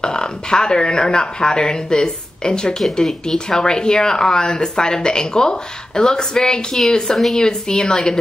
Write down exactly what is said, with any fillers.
um, pattern, or not pattern, this intricate de detail right here on the side of the ankle. It looks very cute, something you would see in like a